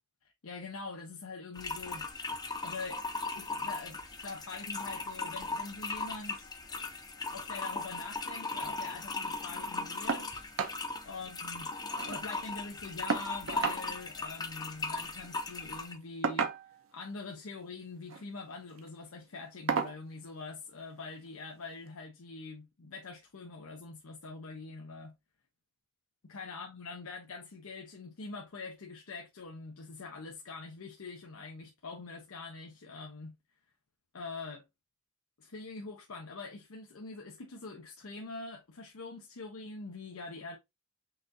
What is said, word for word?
Ja, genau, das ist halt irgendwie so, aber da, da frage ich mich halt so, wenn, wenn so jemand, ob der darüber nachdenkt oder ob der einfach diese Frage ignoriert, ähm, oder vielleicht denkt er sich so, ja, weil ähm, dann kannst du irgendwie andere Theorien wie Klimawandel oder sowas rechtfertigen oder irgendwie sowas, äh, weil die, weil halt die Wetterströme oder sonst was darüber gehen oder keine Ahnung, und dann werden ganz viel Geld in Klimaprojekte gesteckt und das ist ja alles gar nicht wichtig und eigentlich brauchen wir das gar nicht. Ähm, äh, das finde ich irgendwie hochspannend, aber ich finde es irgendwie so, es gibt so extreme Verschwörungstheorien, wie ja die Erde